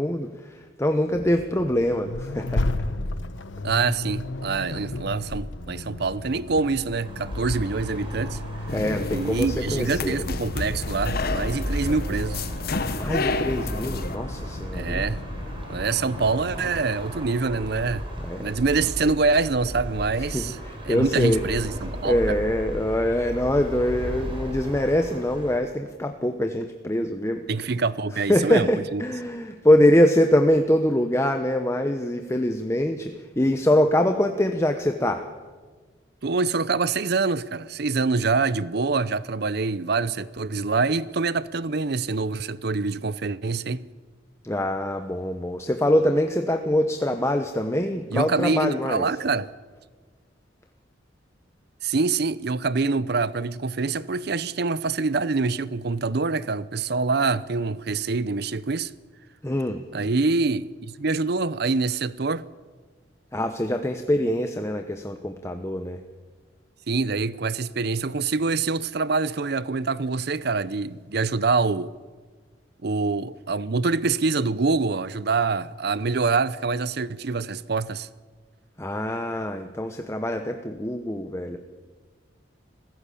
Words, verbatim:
mundo, então nunca teve problema. Ah, sim. Ah, lá, lá em São Paulo não tem nem como isso, né? quatorze milhões de habitantes. É, não tem como e você é gigantesco o complexo lá, mais de três mil presos. Mais de três mil? Nossa Senhora. É, é, São Paulo é outro nível, né? Não é, não é desmerecendo Goiás não, sabe? Mas tem muita sei. gente presa em São Paulo. É, é, não, não desmerece não, Goiás tem que ficar pouca gente preso mesmo. Tem que ficar pouco, é isso mesmo. Poderia ser também em todo lugar, né? Mas infelizmente. E em Sorocaba, quanto tempo já que você tá? Tô em Sorocaba há seis anos, cara. Seis anos já, de boa. Já trabalhei em vários setores lá e tô me adaptando bem nesse novo setor de videoconferência aí. Ah, bom, bom. Você falou também que você tá com outros trabalhos também? Qual eu acabei indo pra lá, cara. Sim, sim. Eu acabei indo pra, pra videoconferência porque a gente tem uma facilidade de mexer com o computador, né, cara? O pessoal lá tem um receio de mexer com isso. Hum. Aí, isso me ajudou aí nesse setor. Ah, você já tem experiência, né, na questão de computador, né? Sim, daí com essa experiência eu consigo esses outros trabalhos que eu ia comentar com você, cara, de, de ajudar o, o a motor de pesquisa do Google, ajudar a melhorar, ficar mais assertivo as respostas. Ah, então você trabalha até pro Google, velho.